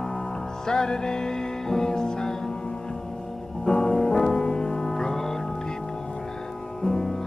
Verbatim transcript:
Saturday sun brought people and